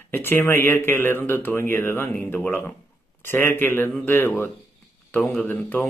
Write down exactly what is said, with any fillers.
நிச்சயமா இயற்கையிலிருந்து துவங்கியது தான் இந்த உலகம். செயற்கையிலிருந்து துவங்குது